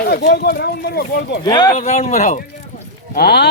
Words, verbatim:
ગોળ ગોળ રાઉન્ડ મારવો ગોળ ગોળ ગોળ રાઉન્ડ મારો હા